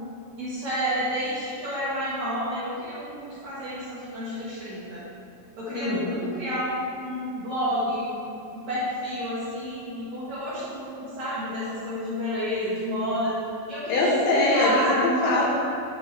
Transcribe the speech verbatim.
Isso era desde que eu era mais nova, eu queria muito fazer isso antes antes dos trinta. Eu queria muito criar um um blog, um perfil, assim, porque eu gosto muito, sabe, dessas coisas de beleza, de moda, e eu queria Eu sei, eu criar sempre falo.